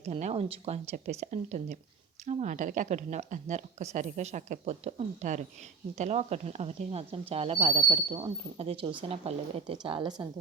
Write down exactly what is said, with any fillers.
దగ్గరనే ఉంచుకో అని చెప్పేసి అంటుంది. ఆ మాటలకి అక్కడ ఉన్న అందరు ఒక్కసారిగా షాక్ అయిపోతూ ఉంటారు. ఇంతలో అక్కడ ఉన్న అవని మాత్రం చాలా బాధపడుతూ ఉంటుంది. అది చూసిన పల్లవి అయితే చాలా సంతోషం